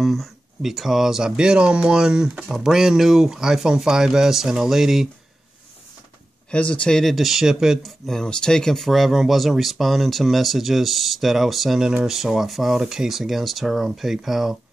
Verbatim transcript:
because I bid on one, a brand new iPhone five S, and a lady hesitated to ship it and was taking forever and wasn't responding to messages that I was sending her, so I filed a case against her on PayPal.